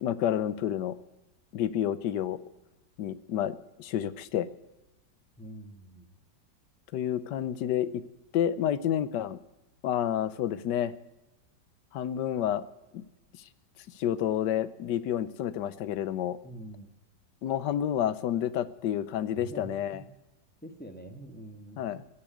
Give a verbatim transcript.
まあ、クアラルンプールの ビーピーオー 企業に、まあ、就職して、うん、という感じで行って、まあ、いちねんかん、まあ、そうですね、半分は仕事で ビーピーオー に勤めてましたけれども、うん、もう半分は遊んでたっていう感じでしたね。ですよね。うん、はい。